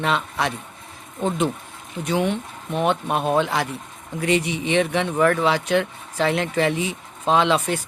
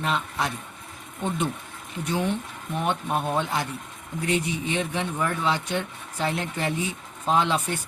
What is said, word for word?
ना आदि। उर्दू हजूम, मौत, माहौल आदि। अंग्रेजी air gun, word watcher, silent valley, fall of